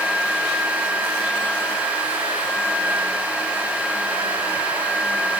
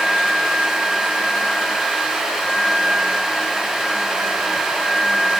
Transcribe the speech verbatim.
(no speech)